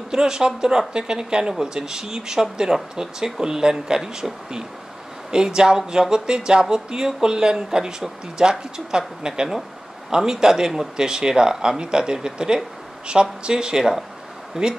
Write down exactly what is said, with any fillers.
রুদ্র শব্দের অর্থ এখানে কেন বলছেন? শিব শব্দের অর্থ হচ্ছে কল্যাণকারী শক্তি। এই জগতে যাবতীয় কল্যাণকারী শক্তি যা কিছু থাকুক না কেন, আমি তাদের মধ্যে সেরা, আমি তাদের ভেতরে সবচেয়ে সেরা।